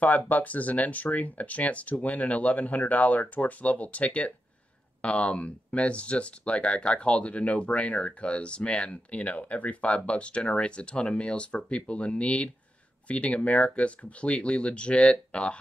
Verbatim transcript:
five bucks is an entry, a chance to win an eleven hundred dollar torch level ticket. Um, man, it's just like I, I called it a no-brainer because, man, you know, every five bucks generates a ton of meals for people in need. Feeding America is completely legit. Uh,